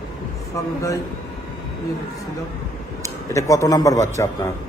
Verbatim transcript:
এটা কত নাম্বার বাচ্চা আপনার?